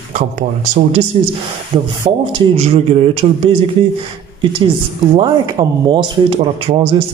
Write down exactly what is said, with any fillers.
component. So this is the voltage regulator. Basically, it is like a MOSFET or a transistor